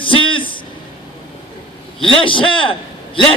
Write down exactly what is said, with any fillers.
Siz leşe, leşe